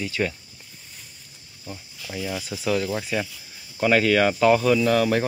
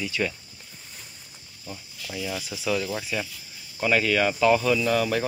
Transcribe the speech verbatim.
di chuyển. Rồi, quay sơ sơ cho các bác xem. Con này thì to hơn mấy con